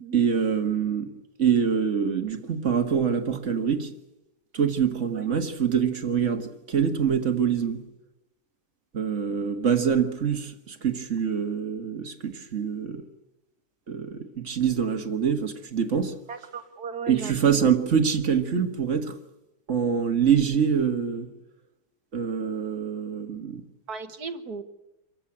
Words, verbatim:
Et, euh, et euh, du coup, par rapport à l'apport calorique, toi qui veux prendre la Ouais. masse, il faudrait que tu regardes quel est ton métabolisme euh, basal plus ce que tu, euh, ce que tu euh, euh, utilises dans la journée, enfin ce que tu dépenses, D'accord. Ouais, ouais, et que tu j'avoue. fasses un petit calcul pour être en léger, euh, euh, En équilibre ou?